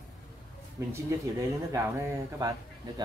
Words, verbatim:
Mình xin giới thiệu đây là nước gạo này các bạn. Nước gạo